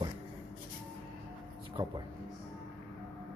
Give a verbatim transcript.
It's copper.